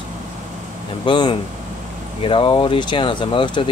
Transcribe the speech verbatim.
and boom, you get all these channels, and most of the